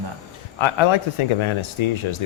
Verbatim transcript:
I, I like to think of anesthesia as the